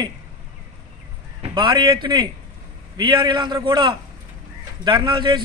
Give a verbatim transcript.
భారీ ఎత్తున వీఆర్ఏలందరూ కూడా ధర్నాలు చేసి